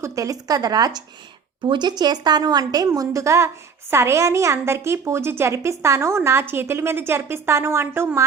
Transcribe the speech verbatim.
నీకు తెలుసు కదా రాజ్, పూజ చేస్తాను అంటే ముందుగా సరే అని అందరికీ పూజ జరిపిస్తాను, నా చేతుల మీద జరిపిస్తాను అంటూ మా